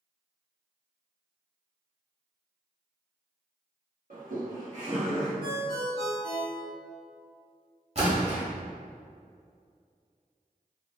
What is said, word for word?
(no speech)